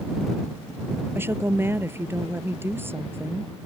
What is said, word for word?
I shall go mad if you don't let me do something.